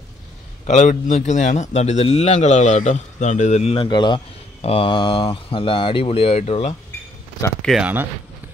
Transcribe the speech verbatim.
കള വിട്ട് നിൽക്കുന്നതാണ്. ഇതാണ്ട് ഇതെല്ലാം കളകളാണ് കേട്ടോ. ഇതാണ്ട് ഇതെല്ലാം കള നല്ല അടിപൊളിയായിട്ടുള്ള ചക്കയാണ്.